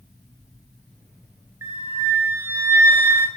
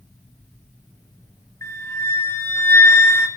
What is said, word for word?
(no speech)